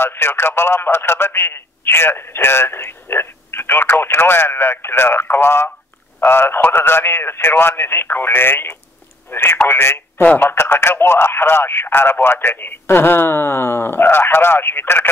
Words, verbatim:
سیۆکە بەڵام سەبەبی دوورکەوتنەوەیان لە قڵا خۆ دەزانی سیروان نزیک و لێی نزیک و لێی منطقەکە بۆ ئەحراش عەرەب واتەنی ئەحراش ئیتر